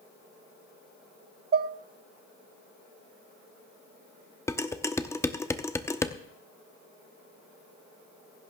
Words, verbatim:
(no speech)